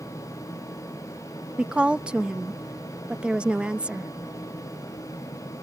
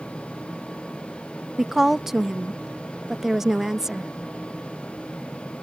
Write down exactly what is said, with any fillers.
We called to him, but there was no answer.